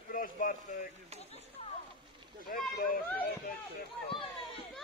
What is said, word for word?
Przeproś Bartek. Przeproś, odejdź, przeproś.